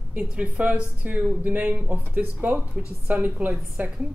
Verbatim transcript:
It refers to the name of this boat, which is Tsar Nikolai the Second.